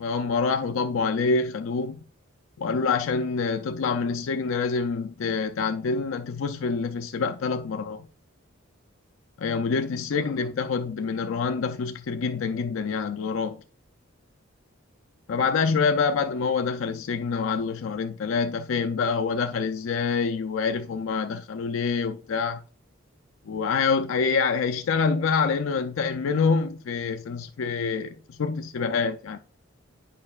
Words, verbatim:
فهم راحوا طبوا عليه خدوه، وقالوا له عشان تطلع من السجن لازم ت- تعدلنا تفوز في ال- في السباق ثلاث مرات. هي مديرة السجن بتاخد من الرهان ده فلوس كتير جدا جدا يعني دولارات. فبعدها شوية بقى بعد ما هو دخل السجن وقعد له شهرين تلاتة، فين بقى هو دخل ازاي وعرف هما دخلوه ليه وبتاع. وهيقعد- هي- هيشتغل بقى على إنه ينتقم منهم في في في في صورة السباقات يعني.